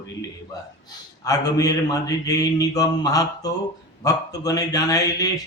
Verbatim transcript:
করিলে এবার আগমের মাঝে যে নিগম মাহাত্ম্য ভক্তগণে জানাইলে